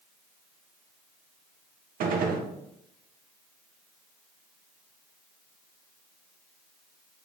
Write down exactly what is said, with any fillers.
(no speech)